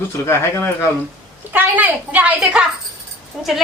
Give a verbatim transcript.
दुसरं काय आहे का नाही घालून? काय नाही, जे आहे ते खा. तुमचे